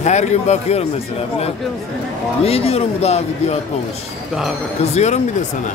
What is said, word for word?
Her gün bakıyorum mesela. Bakıyor musun? Niye diyorum bu daha video atmamış? Daha. Kızıyorum bir de sana.